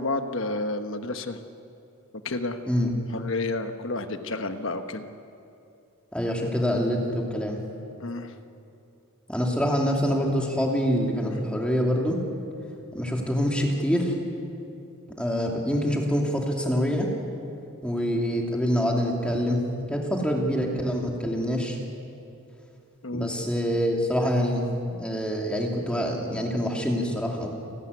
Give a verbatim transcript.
بعض آه، مدرسة وكده، امم حرية، كل واحد يتشغل بقى وكده. ايوه، عشان كده قلدت الكلام. مم. انا الصراحه عن نفسي، انا برضو صحابي اللي كانوا في الحريه برضو ما شفتهمش كتير. آه يمكن شفتهم في فتره ثانويه، واتقابلنا وقعدنا نتكلم، كانت فتره كبيره كده ما اتكلمناش. مم. بس آه، الصراحه يعني آه يعني كنت وا- يعني كانوا وحشني الصراحه.